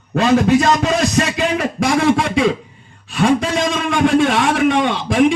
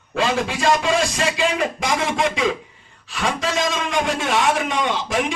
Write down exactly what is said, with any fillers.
ಒಂದು ಬಿಜಾಪುರ ಸೆಕೆಂಡ್ ಬಾಗಲಕೋಟೆ ಅಂತಲ್ಲಿ ಆದ್ರೂ ನಾವು ಬಂದಿಲ್ಲ. ಆದ್ರೆ ನಾವು ಬಂದಿ